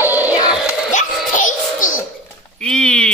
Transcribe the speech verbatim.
That's tasty. Ew.